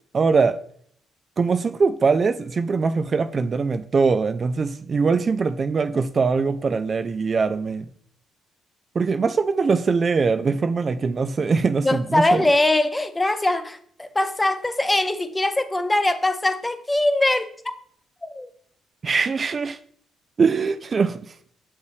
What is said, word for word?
Ahora, como son grupales, siempre me da flojera aprenderme todo. Entonces, igual siempre tengo al costado algo para leer y guiarme. Porque más o menos lo sé leer, de forma en la que no sé, no sé, Lo no sabes sé. leer. Gracias. Pasaste, eh, ni siquiera secundaria, pasaste kinder. Pero